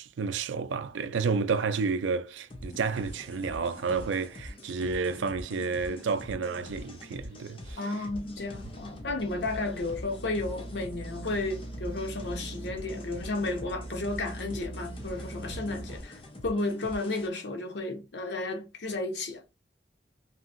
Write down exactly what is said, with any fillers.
那么熟吧，对，但是我们都还是有一个有家庭的群聊，常常会就是放一些照片啊，一些影片，对。啊，这样啊，那你们大概比如说会有每年会，比如说什么时间点，比如说像美国嘛，不是有感恩节嘛，或者说什么圣诞节，会不会专门那个时候就会呃大家聚在一起啊？